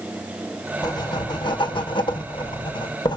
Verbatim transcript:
(no speech)